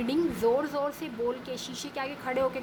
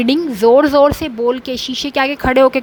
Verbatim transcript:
जोर जोर से बोल के शीशे के आगे खड़े होकर